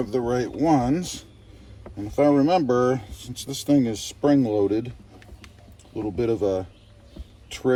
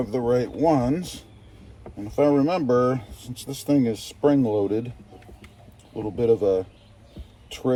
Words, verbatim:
Have the right ones, and if I remember, since this thing is spring loaded, a little bit of a